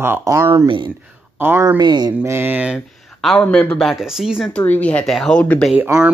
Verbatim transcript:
Uh, Armin. Armin, man. I remember back at season three, we had that whole debate. Armin.